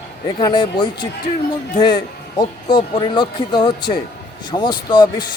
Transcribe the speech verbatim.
এখানে বৈচিত্র্যের মধ্যে ঐক্য পরিলক্ষিত হচ্ছে। সমস্ত বিশ্ব